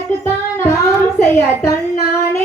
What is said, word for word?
தாம் செய்ய தன்னானே